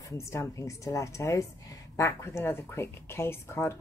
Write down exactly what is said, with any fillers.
from Stamping Stilettos, back with another quick case card